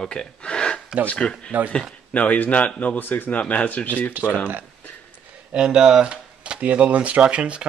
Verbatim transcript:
Okay. No, he's not. No, he's not. No, he's not. Noble Six is not Master Chief, just, just but um. That. And uh, the little instructions.